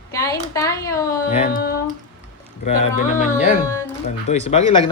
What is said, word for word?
Kain tayo! Yan. Grabe Taron. naman yan. Pantoy. Sabagay, lagi